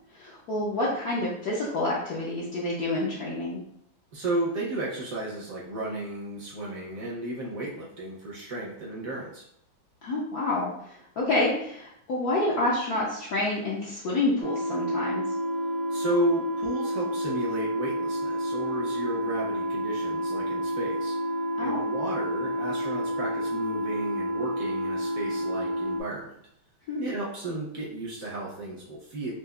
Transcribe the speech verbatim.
Well, what kind of physical activities do they do in training? So they do exercises like running, swimming, and even weightlifting for strength and endurance. Oh, wow. Okay. Well, why do astronauts train in swimming pools sometimes? So pools help simulate weightlessness or zero gravity conditions like in space. In Oh, water, astronauts practice moving and working in a space like environment. hmm. It helps them get used to how things will feel